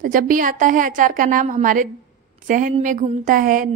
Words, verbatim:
तो जब भी आता है अचार का नाम हमारे जहन में घूमता है